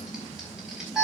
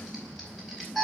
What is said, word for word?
(no speech)